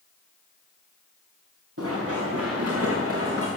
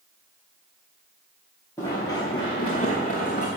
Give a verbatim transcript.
(no speech)